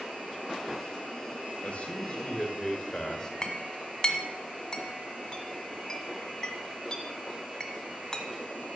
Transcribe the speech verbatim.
As soon as we hit eight fast,